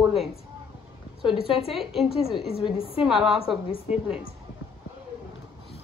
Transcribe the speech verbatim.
length. So the twenty-eight inches is with the seam allowance of the sleeve length.